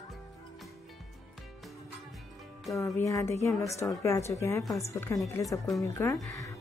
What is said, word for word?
तो अभी यहाँ देखिए हम लोग स्टॉल पे आ चुके हैं फास्ट फूड खाने के लिए सब कोई मिलकर।